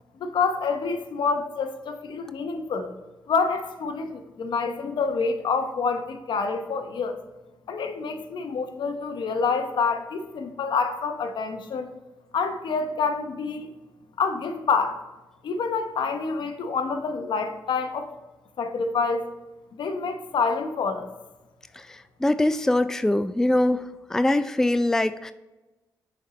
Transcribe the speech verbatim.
because every small gesture feels meaningful when it's truly recognizing the weight of what they carried for years. And it makes me emotional to realize that these simple acts of attention and care can be a gift back, even a tiny way to honor the lifetime of sacrifice they made silent for us. That is so true, you know, and I feel like